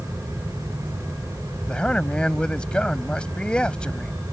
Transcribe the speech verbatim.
The hunter man with his gun must be after me.